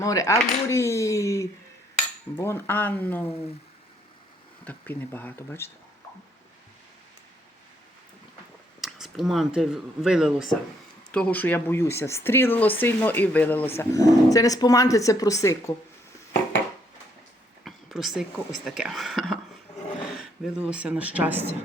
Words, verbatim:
Amore, auguri! Buon anno! Так піни багато, бачите? Спуманти вилилося. Того, що я боюся. Стрілило сильно і вилилося. Це не спуманти, це просикко. Просикко ось таке. Вилилося на щастя.